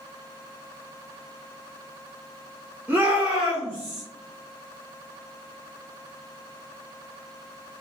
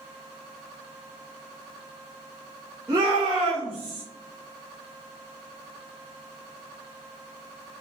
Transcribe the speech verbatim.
Loose!